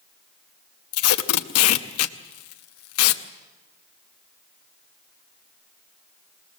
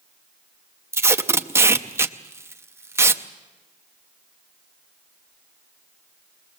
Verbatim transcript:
(no speech)